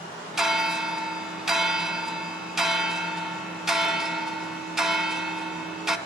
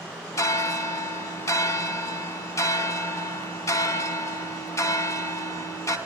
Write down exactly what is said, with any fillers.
(no speech)